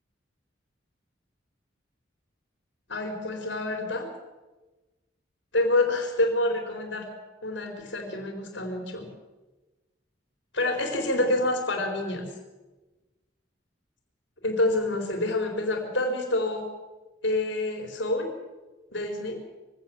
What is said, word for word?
Ay, pues la verdad, te puedo, te puedo recomendar una de Pixar que me gusta mucho. Pero es que siento que es más para niñas. Entonces, no sé, déjame pensar. ¿Te has visto eh, Soul de Disney?